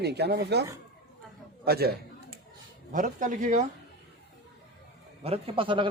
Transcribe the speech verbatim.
नहीं, क्या नाम है उसका? अजय। भरत क्या लिखिएगा? भरत के पास अलग